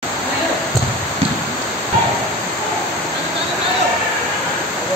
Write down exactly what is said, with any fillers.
(no speech)